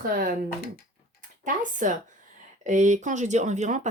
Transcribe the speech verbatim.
euh, tasses. Et quand je dis environ,